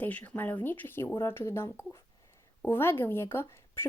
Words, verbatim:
tamtejszych malowniczych i uroczych domków. Uwagę jego